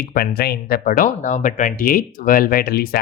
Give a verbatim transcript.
பண்ணுறேன். இந்த படம் November twenty eighth world wide release